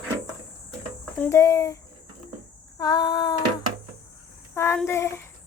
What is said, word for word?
안 돼. 아, 안 돼.